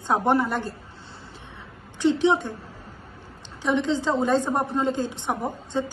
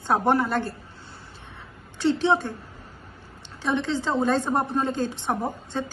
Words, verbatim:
চাব নালাগে তৃতীয়তে তেওঁলোকে যেতিয়া ওলাই যাব আপোনালোকে এইটো চাব যে